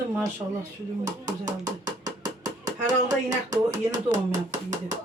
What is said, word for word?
Maşallah sütümüz güzeldi. Herhalde inek doğ yeni doğum yaptıydı.